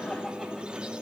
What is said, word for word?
(no speech)